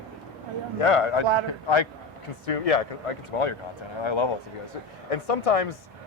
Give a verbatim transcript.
Yeah, I, I consume. Yeah, I can smell your content. I love listening to you guys. And sometimes